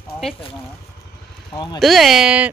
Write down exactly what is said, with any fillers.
对诶。